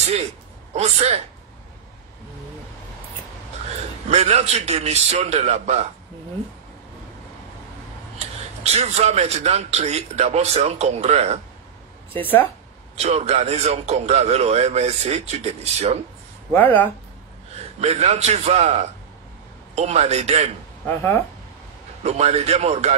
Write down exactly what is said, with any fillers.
Si, on sait. Maintenant, tu démissionnes de là-bas. Mm-hmm. Tu vas maintenant créer. D'abord, c'est un congrès. Hein? C'est ça? Tu organises un congrès avec l'O M S, tu démissionnes. Voilà. Maintenant, tu vas au Manedem. Uh-huh. Le Manedem organise.